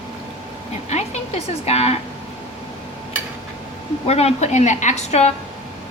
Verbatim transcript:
And I think this has got, we're going to put in the extra